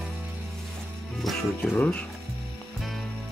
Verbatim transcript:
Большой тираж.